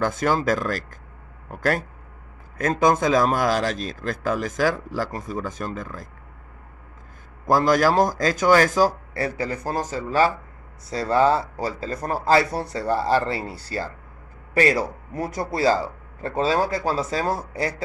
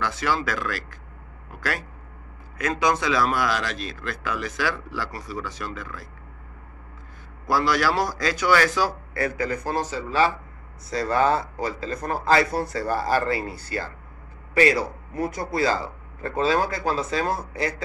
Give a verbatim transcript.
configuración de R E C, ¿ok? Entonces le vamos a dar allí, restablecer la configuración de R E C. Cuando hayamos hecho eso, el teléfono celular se va, o el teléfono iPhone se va a reiniciar. Pero, mucho cuidado. Recordemos que cuando hacemos este